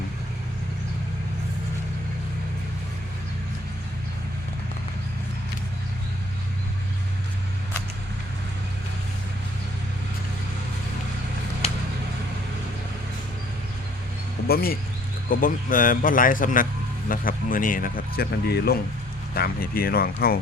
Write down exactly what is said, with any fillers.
บ่มีก็บ่เอ่อบ่หลายสำนักนะครับมื้อนี้นะครับเสี้ยนพันธุ์ดีลงตามให้พี่น้องเฮา